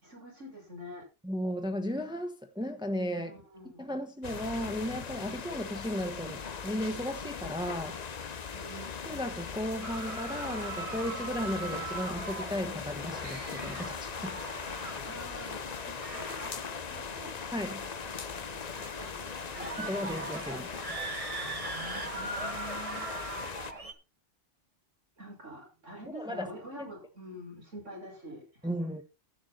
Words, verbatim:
忙しいですね。もう、だからじゅうはっさい、なんかね、聞いた話では、みんなやっぱりある程度の年になると、みんな忙しいから、中学後半からなんか高いちぐらいまでが一番遊びたい盛りらしいです、子供たちは。ああ、はい。あとは夏休み。なんか大変でもまだですね。親も、うん、心配だし。うん。